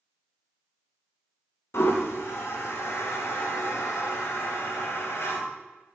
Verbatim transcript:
(no speech)